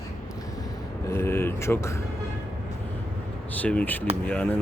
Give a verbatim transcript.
Ee, çok sevinçliyim yani.